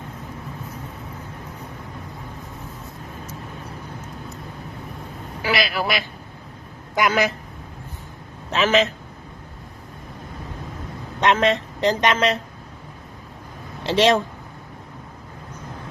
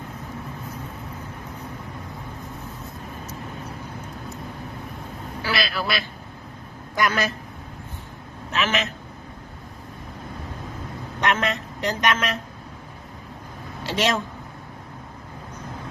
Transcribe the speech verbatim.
มาออกมาตามมาตามมาตามมาเดินตามมาเดี๋ยว